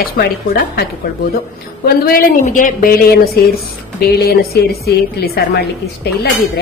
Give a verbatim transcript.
Mash ಮಾಡಿ ಕೂಡ ಹಾಕಿಕೊಳ್ಬಹುದು. ಒಂದು ವೇಳೆ ನಿಮಗೆ ಬೇಳೆಯನ್ನು ಸೇರಿಸಿ ಬೇಳೆಯನ್ನು ಸೇರಿಸಿ ತಿಳಿಸಾರು ಮಾಡ್ಲಿಕ್ಕೆ ಇಷ್ಟ ಇಲ್ಲದಿದ್ರೆ